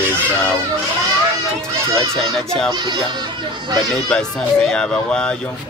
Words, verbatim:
tebakirina kyakulya baneighbors sanze yabawaayo